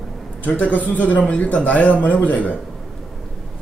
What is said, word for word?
절대값 순서대로 한번 일단 나열 한번 해보자 이거야.